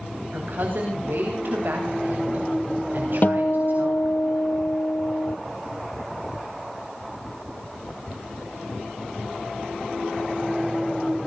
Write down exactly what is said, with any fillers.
Her cousin waved her back again and tried to tell her.